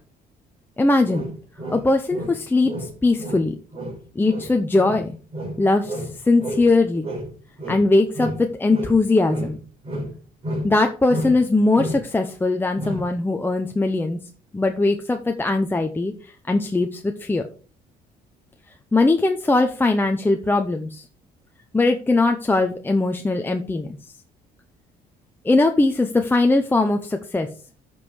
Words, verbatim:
Imagine a person who sleeps peacefully, eats with joy, loves sincerely, and wakes up with enthusiasm. That person is more successful than someone who earns millions but wakes up with anxiety and sleeps with fear. Money can solve financial problems, but it cannot solve emotional emptiness. Inner peace is the final form of success.